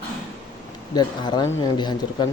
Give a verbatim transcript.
dan arang yang dihancurkan